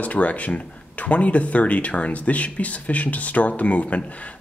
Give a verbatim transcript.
direction, twenty to thirty turns. This should be sufficient to start the movement.